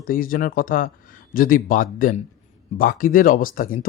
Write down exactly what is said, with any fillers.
তেইশ জনের কথা যদি বাদ দেন বাকিদের অবস্থা কিন্তু